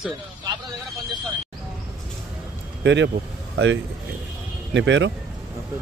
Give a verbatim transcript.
పేరు చెప్పు. అది నీ పేరు?